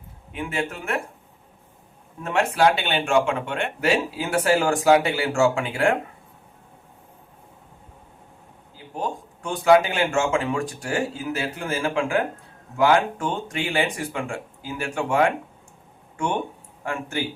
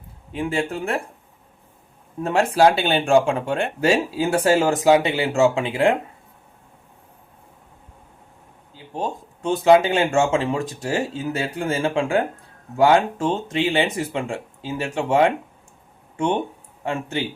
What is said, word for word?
இந்த இடத்துல இருந்து இந்த மாதிரி ஸ்லாண்டிங் லைன் டிரா பண்ண போறேன். தென் இந்த சைடுல ஒரு ஸ்லாண்டிங் லைன் டிரா பண்ணிக்கிறேன். இப்போ டூ ஸ்லாண்டிங் லைன் டிரா பண்ணி முடிச்சிட்டு இந்த இடத்துல இருந்து என்ன பண்றேன், one two three lines use பண்றேன். இந்த இடத்துல ஒன் டூ அண்ட் த்ரீ